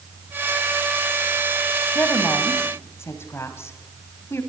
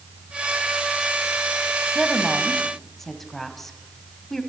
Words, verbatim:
Never mind, said Scraps. We're